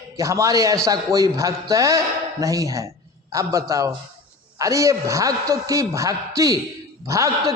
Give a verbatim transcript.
कि हमारे ऐसा कोई भक्त नहीं है। अब बताओ, अरे ये भक्त की भक्ति, भक्त